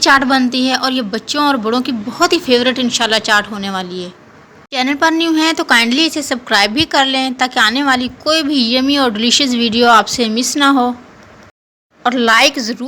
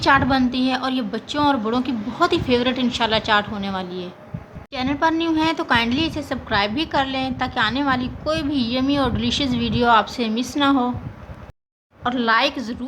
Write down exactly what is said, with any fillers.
चाट बनती है और ये बच्चों और बड़ों की बहुत ही फेवरेट इंशाल्लाह चाट होने वाली है। चैनल पर न्यू हैं तो काइंडली इसे सब्सक्राइब भी कर लें ताकि आने वाली कोई भी यमी और डिलीशियस वीडियो आपसे मिस ना हो, और लाइक ज़रूर